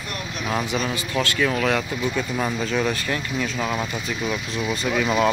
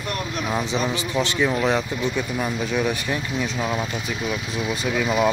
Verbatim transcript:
Manzilimiz Toshkent viloyati Bo'ka tumanida joylashgan. Kimga shunaqa mototsikl qiziq bo'lsa, bemalol